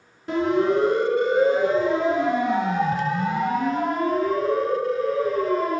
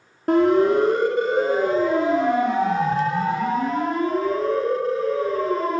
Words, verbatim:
(no speech)